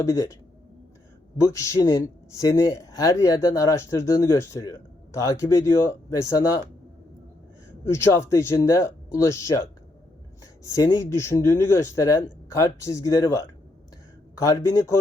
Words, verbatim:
olabilir. Bu kişinin seni her yerden araştırdığını gösteriyor. Takip ediyor ve sana üç hafta içinde ulaşacak. Seni düşündüğünü gösteren kalp çizgileri var. Kalbini koru.